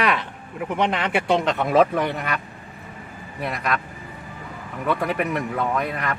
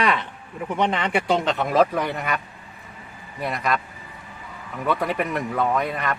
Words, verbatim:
อุณหภูมิว่าน้ำจะตรงกับของรถเลยนะครับเนี่ยนะครับของรถตอนนี้เป็นหนึ่งร้อยนะครับ